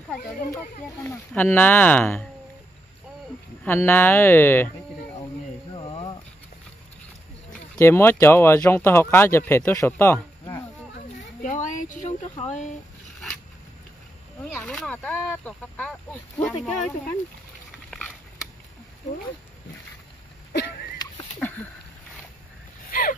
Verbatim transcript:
Anna Anna ơi chị mới chỗ ở trong tôi học cáจะเผ็ดตัวสดต่อcho ai trong tôi hỏi nóอย่างนี้หน่อยแต่ตัวcá cáอู้ตัวแต่ก็ตัวกัน